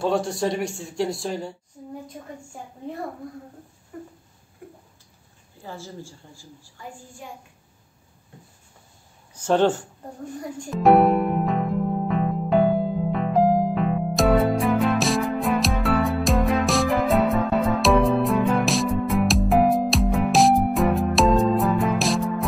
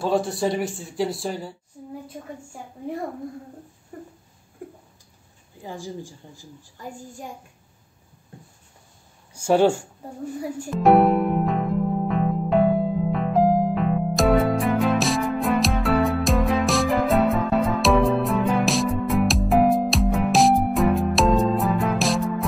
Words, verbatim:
Polat'a söylemek istediklerini söyle. Sünnet çok acıyacak biliyor musun? Acımayacak, acımayacak. Acıyacak. Sarıl.